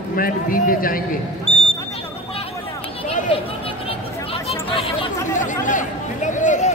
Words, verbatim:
Might be पे जाएंगे।